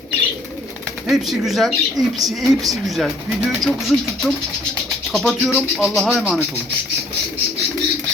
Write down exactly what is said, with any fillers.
Hepsi güzel. Hepsi, hepsi güzel. Videoyu çok uzun tuttum. Kapatıyorum. Allah'a emanet olun.